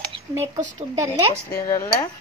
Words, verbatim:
Med kost og delle. Med kost og delle.